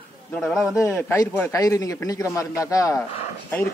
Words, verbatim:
இதோட விலை வந்து கயிறு கயிறு நீங்கள் பின்னிக்கிற மாதிரி இருந்தாக்கா கயிறு